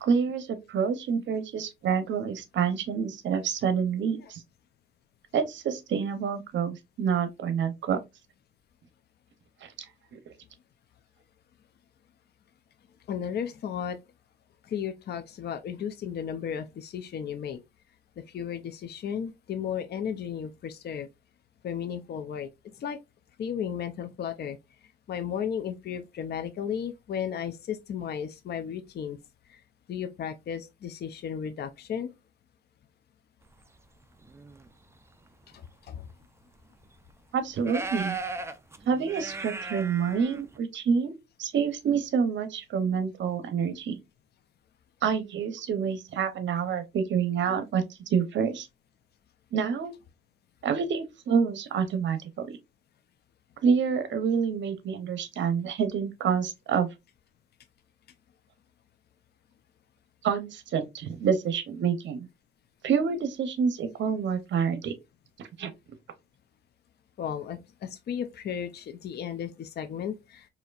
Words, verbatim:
Clear's approach encourages gradual expansion instead of sudden leaps. It's sustainable growth, not burnout growth. Another thought, Clear talks about reducing the number of decisions you make. The fewer decisions, the more energy you preserve for meaningful work. It's like clearing mental clutter. My morning improved dramatically when I systemized my routines. Do you practice decision reduction? Absolutely. Having a structured morning routine saves me so much from mental energy. I used to waste half an hour figuring out what to do first. Now, everything flows automatically. Clear really made me understand the hidden cost of constant decision making. Fewer decisions equal more clarity. Well, as as we approach the end of the segment,